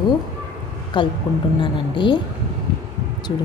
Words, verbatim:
కలుపుకుంటున్నానండి. చూడు